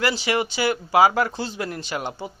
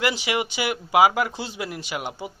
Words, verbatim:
সে হচ্ছে বারবার খুঁজবেন ইনশাল্লাহ।